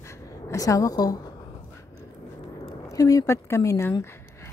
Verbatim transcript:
asawa ko, lumipat kami ng